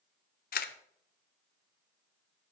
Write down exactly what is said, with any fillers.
(no speech)